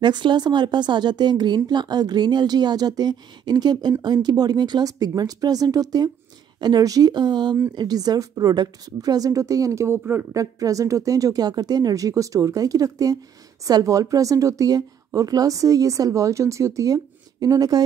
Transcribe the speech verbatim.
Next class हमारे पास आ जाते हैं ग्रीन ग्रीन एल्जी आ जाते हैं। इनके इन, इनकी बॉडी में क्लास पिगमेंट्स प्रेजेंट होते हैं, एनर्जी रिजर्व प्रोडक्ट प्रेजेंट होते हैं, यानी कि वो प्रोडक्ट प्रेजेंट होते हैं जो क्या करते हैं, एनर्जी को स्टोर करके रखते हैं। सेल वॉल प्रेजेंट होती है और क्लास ये सेल वॉल कौन सी होती है, इन्होंने कहा